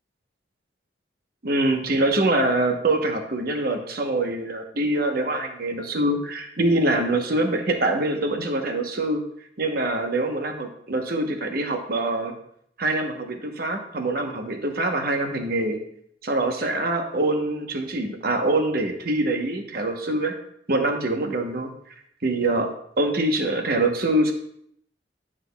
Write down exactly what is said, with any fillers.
Ừm, thì nói chung là tôi phải học cử nhân luật xong rồi ờ, đi ờ, nếu mà hành nghề luật sư, đi làm luật sư ấy. Hiện tại bây giờ tôi vẫn chưa có thẻ luật sư, nhưng mà nếu mà muốn làm thuật- luật sư thì phải đi học uh, hai năm ở học viện tư pháp, hoặc một năm ở học viện tư pháp và hai năm hành nghề, sau đó sẽ ôn chứng chỉ à ôn để thi đấy thẻ luật sư ấy, một năm chỉ có một lần thôi. Thì ờ, ông thi thẻ luật sư